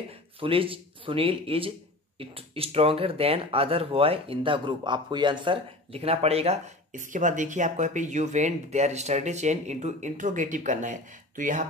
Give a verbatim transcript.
Sunil is stronger than other boy in the group. आपको ये answer लिखना पड़ेगा। इसके बाद देखिए आपको यहाँ पे you went there study chain into interrogative करना है। तो यहाँ